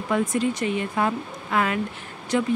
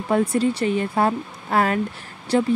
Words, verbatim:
Compulsory चाहिए था। And जब